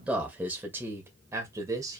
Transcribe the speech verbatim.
off his fatigue. After this,